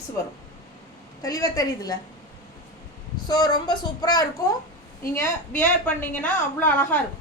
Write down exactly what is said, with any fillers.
வரும். தெளிவாக தெரியுதுல்ல? ஸோ ரொம்ப சூப்பராக இருக்கும். நீங்கள் வியர் பண்ணிங்கன்னா அவ்வளோ அழகாக இருக்கும்.